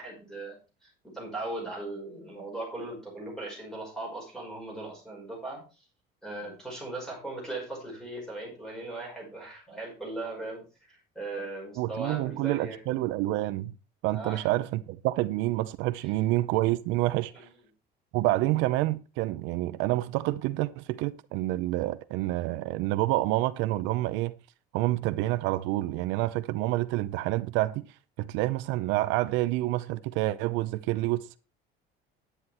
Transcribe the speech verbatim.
واحد آه، انت متعود على الموضوع كله، انتوا كلكم العشرين دول اصحاب اصلا وهم دول اصلا الدفعه. آه، بتخش مدرسه حكومه بتلاقي الفصل فيه سبعين ثمانين واحد والعيال كلها فاهم آه، مستواها وتلاقيهم من مش كل زي. الاشكال والالوان، فانت مش اه عارف انت تصاحب مين ما تصاحبش مين، مين كويس مين وحش. وبعدين كمان كان يعني انا مفتقد جدا فكره ان ال... ان ان بابا وماما كانوا اللي هم ايه، هم متابعينك على طول. يعني انا فاكر ماما ليله الامتحانات بتاعتي كانت تلاقيها مثلا قاعده لي وماسكه الكتاب وتذاكر لي وتس...